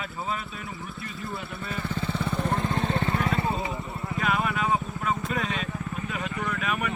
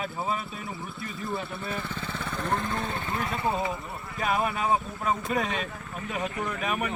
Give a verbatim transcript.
આજ સવારે તો એનું મૃત્યુ થયું. તમે જોઈ શકો છો કે આવા નવા પોપડા ઉખડે છે અંદર હચોડો ડાયમંડ